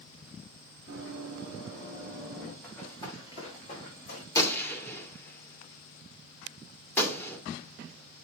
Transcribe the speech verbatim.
(no speech)